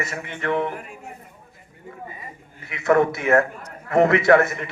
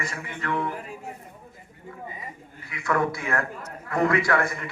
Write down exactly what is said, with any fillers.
की जो हीफर होती है वो भी चालीस लीटर